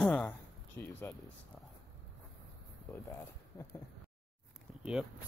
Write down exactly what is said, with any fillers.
Jeez, that is uh, really bad. Yep.